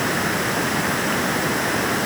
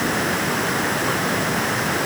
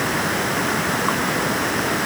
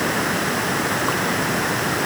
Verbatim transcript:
(no speech)